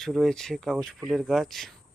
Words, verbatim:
রয়েছে কাগজ ফুলের গাছ।